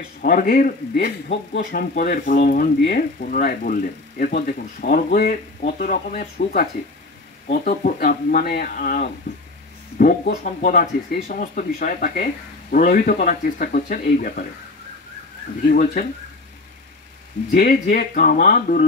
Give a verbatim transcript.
স্বর্গের দেবভোগ্য সম্পদের প্রলোভন দিয়ে পুনরায় বললেন। এরপর দেখুন স্বর্গে কত রকমের সুখ আছে, কত মানে ভোগ্য সম্পদ আছে, সেই সমস্ত বিষয়ে তাকে প্রলোভিত করার চেষ্টা করছেন। এই ব্যাপারে কি বলছেন, যে যে কামা